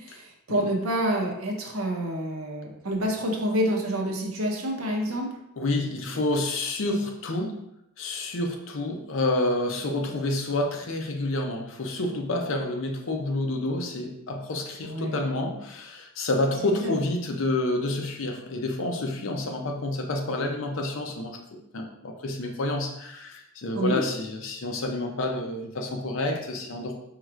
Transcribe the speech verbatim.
Pour ne pas être, heu, pour ne pas se retrouver dans ce genre de situation, par exemple? Oui, il faut surtout, surtout, heu, se retrouver soi très régulièrement. Il faut surtout pas faire le métro boulot dodo, c'est à proscrire Ouais, totalement. Ça va trop, c'est trop clair. vite de de se fuir et des fois on se fuit, on s'en rend pas compte. Ça passe par l'alimentation, ça mange trop enfin, bon après c'est mes croyances. C'est voilà, Oui. si si on s'alimente pas de de façon correcte, si on dort